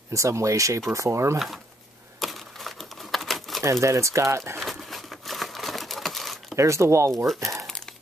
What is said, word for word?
in some way, shape, or form. And then it's got, there's the wall wart.